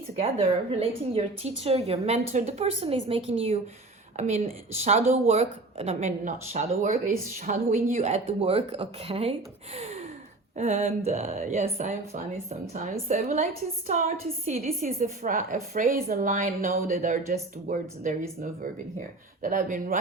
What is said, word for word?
together, relating your teacher, your mentor, the person is making you, I mean, shadow work, I mean, not shadow work, is shadowing you at the work, okay? And uh, yes, I'm funny sometimes. So I would like to start to see, this is a, fra a phrase, a line, no, that are just words, there is no verb in here, that I've been writing.